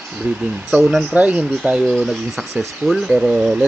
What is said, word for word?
breeding. Sa unang try, hindi tayo naging successful, pero let's